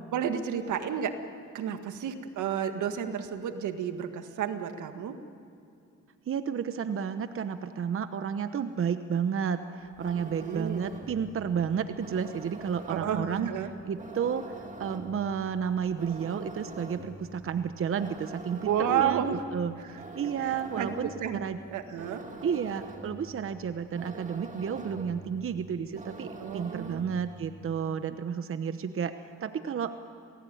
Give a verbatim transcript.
Boleh diceritain nggak, kenapa sih, eee, dosen tersebut jadi berkesan buat kamu? Iya itu berkesan banget karena pertama orangnya tuh baik banget, orangnya baik banget, Mmm. pinter banget itu jelas ya. Jadi kalau Heeh orang-orang heeh. itu, eee, menamai beliau itu sebagai perpustakaan berjalan gitu saking pinternya Wow. gitu. Iya, Kan walaupun udah secara heeh. iya, walaupun secara jabatan akademik beliau belum yang tinggi gitu di situ, tapi pinter Oh. banget gitu dan termasuk senior juga. Tapi kalau